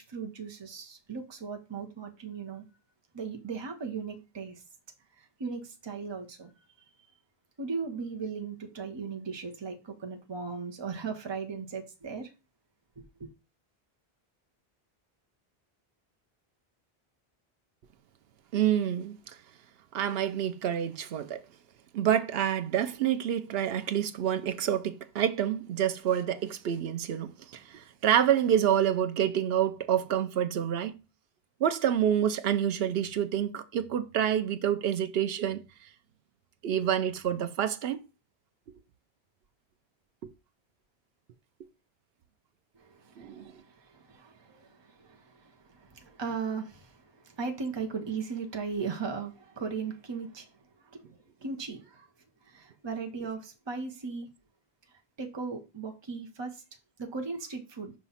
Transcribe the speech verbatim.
fruit juices looks what mouth-watering, you know. They they have a unique taste, unique style also. Would you be willing to try unique dishes like coconut worms or fried insects there? Mm, I might need courage for that. But I definitely try at least one exotic item just for the experience, you know. Traveling is all about getting out of comfort zone, right? What's the most unusual dish you think you could try without hesitation, even it's for the first time? Uh, I think I could easily try uh, Korean kimchi. Kimchi variety of spicy tteokbokki first. The Korean street food